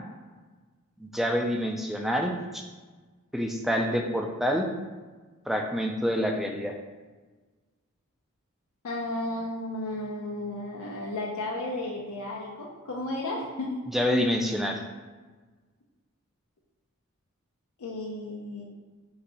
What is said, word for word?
llave dimensional, cristal de portal, fragmento de la realidad. Ah, la llave de, de algo, ¿cómo era? Llave dimensional. Eh,